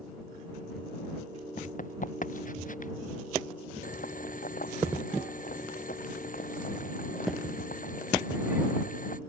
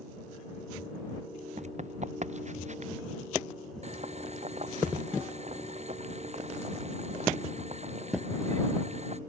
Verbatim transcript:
(no speech)